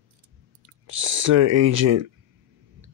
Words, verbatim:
Sir Agent